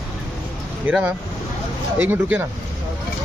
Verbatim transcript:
Meera ma'am एक minute रुके ना।